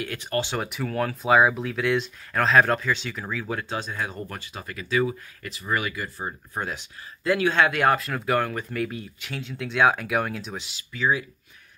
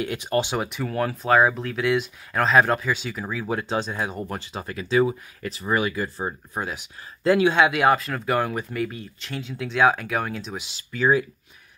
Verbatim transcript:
It's also a two one flyer, I believe it is. And I'll have it up here so you can read what it does. It has a whole bunch of stuff it can do. It's really good for, for this. Then you have the option of going with maybe changing things out and going into a spirit.